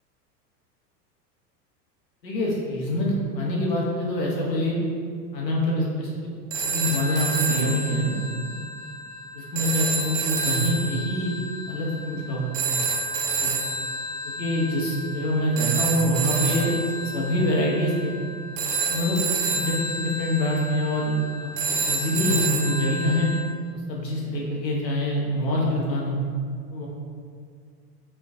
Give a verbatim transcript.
देखिए, सीज़नल खाने की बात करें तो ऐसा कोई खाना मतलब स्पेसिफ़िक हमारे यहाँ पे नियम नहीं है, जिसको मैं कह सकूँ कि कहीं पे ही अलग से मिलता हो, ठीक है? क्योंकि जिस जगह मैं रहता हूँ वहाँ पे सभी वैराइटीज़ के मतलब डिफरेंट डिफरेंट ब्रांड्स में और आपको ईज़िली यहाँ पे मिल जाएगी, चाहे वो सब्ज़ी से लेकर के चाहे मॉल की दुकान हो, तो